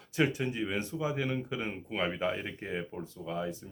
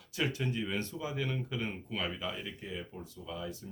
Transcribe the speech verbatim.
절천지 원수가 되는 그런 궁합이다, 이렇게 볼 수가 있습니다.